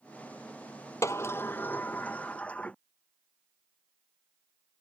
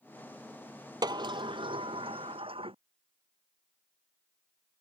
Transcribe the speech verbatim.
(no speech)